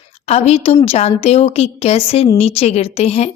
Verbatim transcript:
अभी तुम जानते हो कि कैसे नीचे गिरते हैं।